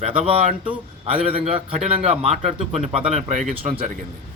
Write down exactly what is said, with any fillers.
వెధవ అంటూ అదేవిధంగా కఠినంగా మాట్లాడుతూ కొన్ని పదాలను ప్రయోగించడం జరిగింది.